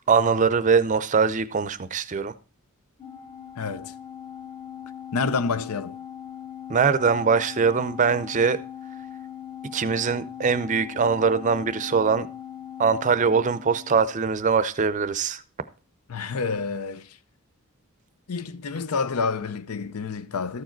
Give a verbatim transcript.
anıları ve nostaljiyi konuşmak istiyorum. Evet. Nereden başlayalım? Nereden başlayalım? Bence ikimizin en büyük anılarından birisi olan Antalya Olimpos tatilimizle başlayabiliriz. Evet. İlk gittiğimiz tatil abi birlikte gittiğimiz ilk tatil.